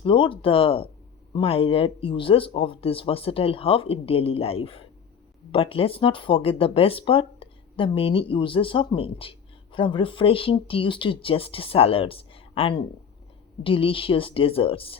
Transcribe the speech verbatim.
explore the myriad uses of this versatile herb in daily life. But let's not forget the best part, the many uses of mint. From refreshing teas to zesty salads and delicious desserts,